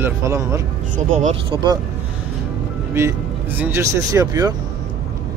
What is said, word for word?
falan var. Soba var. Soba bir zincir sesi yapıyor.